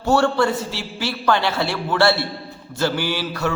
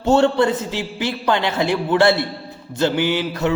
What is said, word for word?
पूर परिस्थिती पीक पाण्याखाली बुडाली, जमीन खरडून